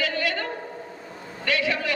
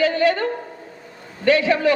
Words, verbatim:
లేదు దేశంలో